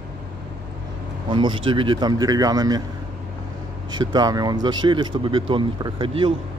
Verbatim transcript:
Вон можете видеть, там деревянными щитами он зашили, чтобы бетон не проходил.